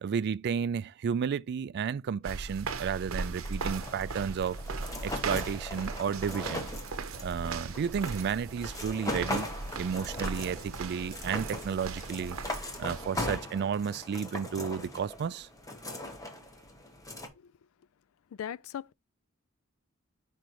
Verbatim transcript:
We retain humility and compassion rather than repeating patterns of exploitation or division. Uh, do you think humanity is truly ready, emotionally, ethically, and technologically, uh, for such enormous leap into the cosmos? That's a